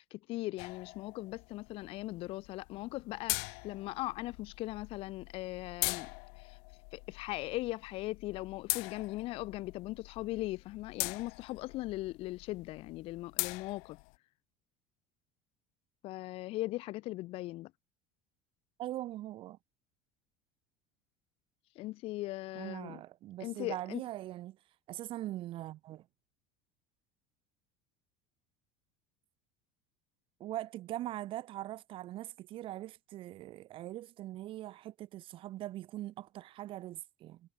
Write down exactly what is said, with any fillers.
كتير، يعني مش مواقف بس مثلًا أيام الدراسة، لأ مواقف بقى لمّا أقع أنا في مشكلة مثلًا آمم، ف في حقيقية في حياتي لو ما وقفوش جنبي مين هيقف جنبي؟ طب وأنتم صحابي ليه؟ فاهمة؟ يعني هُم الصحاب أصلًا لل للشدة يعني للم للمواقف. فهي دي الحاجات اللي بتبيّن بقى. أيوه ما هو أنتِ آمم، أنا بس أنتِ أنتِ بعديها يعني أساسًا وقت الجامعة ده اتعرّفت على ناس كتير، عرفت عرفت إن هي حتّة الصحاب ده بيكون أكتر حاجة رزق يعني.